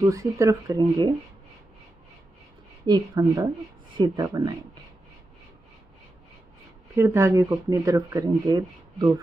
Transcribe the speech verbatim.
दूसरी तरफ करेंगे, एक फंदा सीधा बनाएंगे, फिर धागे को अपनी तरफ करेंगे, दो